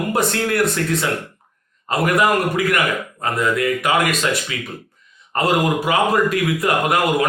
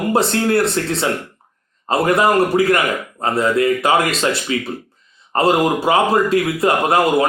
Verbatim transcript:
ரொம்ப senior citizen, அவங்க தான் அவங்க பிடிக்கிறாங்க, அந்த தே டார்கெட் சச் பீப்புள். அவர் ஒரு ப்ராப்பர்ட்டி விற்று அப்போ தான் ஒரு